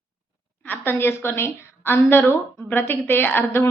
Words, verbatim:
అర్థం చేసుకొని అందరూ బ్రతికితే అర్థం